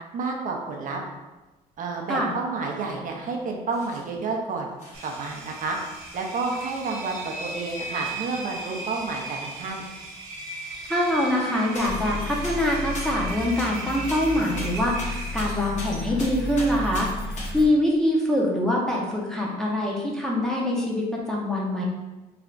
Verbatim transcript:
มากกว่าผลลัพธ์เอ่อคแบ่งเป้า่ะ หมายใหญ่เนี่ยให้เป็นเป้าหมายย่อยๆก่อนต่อมานะคะแล้วก็ให้รางวัลกับตัวเองค่ะเมื่อบรรลุเป้าหมายแต่ละขั้นถ้าเรานะคะอยากจะพัฒนาทักษะเรื่องการตั้งเป้าหมายหรือว่าการวางแผนให้ดีขึ้นล่ะคะมีวิธีฝึกหรือว่าแบบฝึกหัดอะไรที่ทำได้ในชีวิตประจำวันไหม